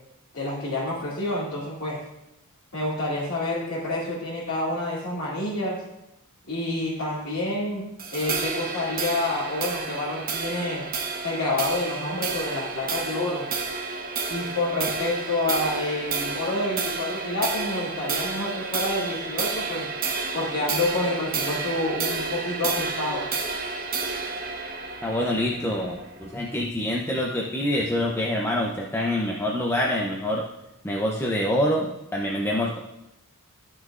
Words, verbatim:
de las que ya me ofreció. Entonces pues me gustaría saber qué precio tiene cada una de esas manillas, y también eh, qué costaría, o bueno, qué valor tiene el grabado de los nombres sobre las placas de oro. Y con respecto a la del oro de veinticuatro quilates, me gustaría mejor que fuera de dieciocho, pues, porque ando con el presupuesto un poquito ajustado. Ah, bueno, listo. Tú sabes que el cliente lo que pide, eso es lo que es, hermano. Ustedes están en el mejor lugar, en el mejor negocio de oro. También vendemos